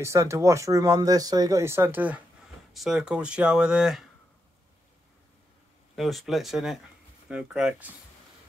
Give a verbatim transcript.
Your centre washroom on this, so you got your centre circle shower there. No splits in it, no cracks.